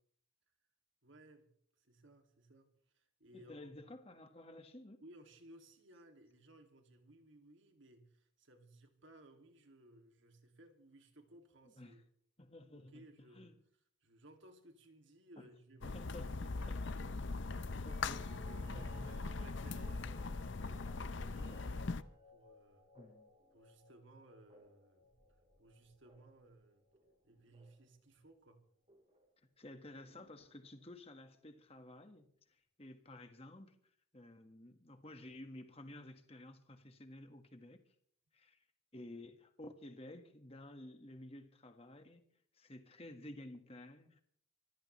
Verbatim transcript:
Ouais, c'est ça, c'est ça. Et Et t'allais dire quoi par rapport à la Chine, oui? oui, en Chine aussi, hein, les, les gens ils vont dire oui, oui, oui, mais ça veut dire pas euh, oui, je, je sais faire ou oui, je te comprends. C'est ok, je, je- j'entends ce que tu me dis, euh, je vais voir. Ok. Ouais, c'est vrai, c'est vrai, c'est vrai. Pour, euh, pour justement, euh, pour justement euh, vérifier ce qu'ils font, quoi. C'est intéressant parce que tu touches à l'aspect travail. Et par exemple, euh, donc moi, j'ai eu mes premières expériences professionnelles au Québec. Et au Québec, dans le milieu de travail, c'est très égalitaire